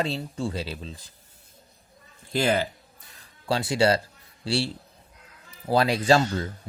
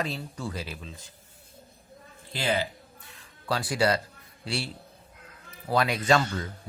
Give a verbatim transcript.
in two variables. Here consider the one example